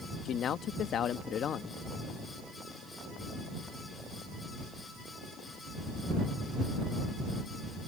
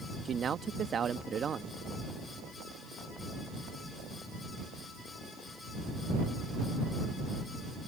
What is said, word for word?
She now took this out and put it on.